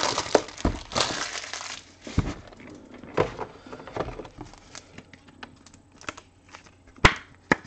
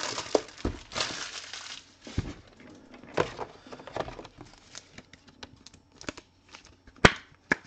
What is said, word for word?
(no speech)